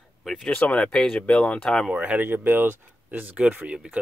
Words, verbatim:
But if you're someone that pays your bill on time or ahead of your bills, this is good for you because